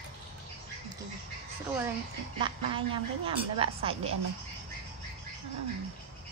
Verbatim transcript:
Rồi đặt bài nhằm cái nhằm để bạn sạch để này.